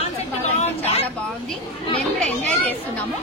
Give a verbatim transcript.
చాలా బాగుంది, మేము కూడా ఎంజాయ్ చేస్తున్నాము.